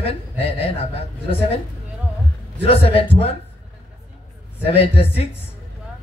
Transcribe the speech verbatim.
zero seven zero seven twelve seventy-six